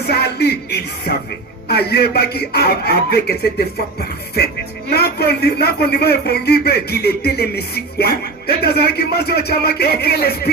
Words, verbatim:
il savait. Avec cette foi parfaite qu'il était le Messie, et que l'esprit